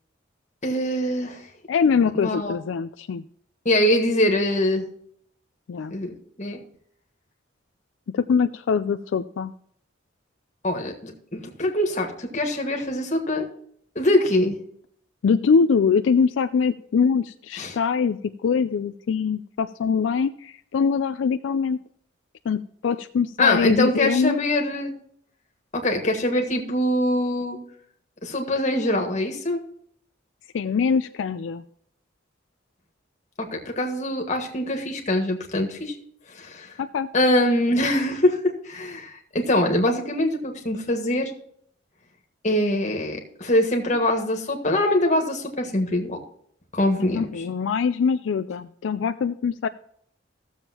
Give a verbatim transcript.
Eh, É a mesma coisa, mal. trezentos, sim. E aí eu ia dizer. eh, Yeah. eh, é. Então como é que tu fazes a sopa? Olha, tu- tu- para começar, tu queres saber fazer sopa de quê? De tudo. Eu tenho que começar a comer montes de vegetais e coisas assim que façam bem para mudar radicalmente. Portanto, podes começar Ah, e então dizer queres uma. saber. Ok, queres saber tipo. Sopas em geral, é isso? Sim, menos canja. Ok, por acaso acho que nunca fiz canja, portanto fiz. Ok. Ahm, Então, olha, basicamente o que eu costumo fazer é fazer sempre a base da sopa. Normalmente a base da sopa é sempre igual, Então, convenhamos. mais me ajuda. Então, vá que eu vou começar.